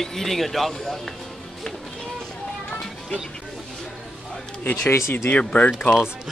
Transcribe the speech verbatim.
Eating a dog. Hey Tracy, do your bird calls.